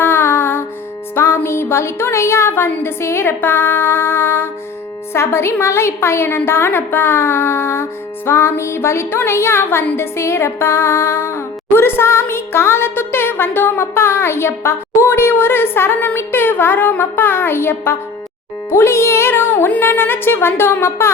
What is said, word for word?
சுவாமி வழித்துணையா வந்து சேரப்பா, சபரிமலை பயணந்தானப்பா, சுவாமி வழித்துணையா வந்து சேரப்பா. குருசாமி காலத்துட்டு வந்தோமப்பா ஐயப்பா, கூடி ஒரு சரணமிட்டு வரோமப்பா ஐயப்பா, புலியேறும் உன்னை நினைச்சு வந்தோமப்பா